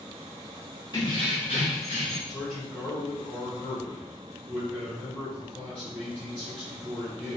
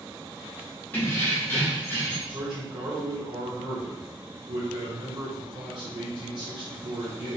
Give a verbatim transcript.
Sergeant Garwood R. Herder, who had been a member of the class of eighteen sixty-four at Yale,